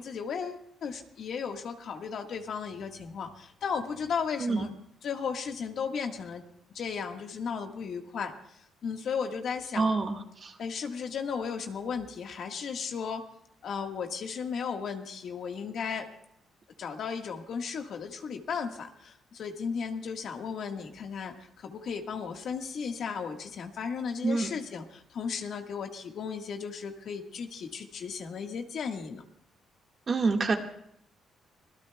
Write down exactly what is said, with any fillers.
自己，我也也有说考虑到对方的一个情况，但我不知道为什嗯。么最后事情都变成了这样，就是闹得不愉快。嗯，所以我就在想，哦。哎，是不是真的我有什么问题？还是说，呃，我其实没有问题，我应该找到一种更适合的处理办法。所以今天就想问问你，看看可不可以帮我分析一下我之前发生的这些事嗯。情，同时呢，给我提供一些就是可以具体去执行的一些建议呢？嗯，可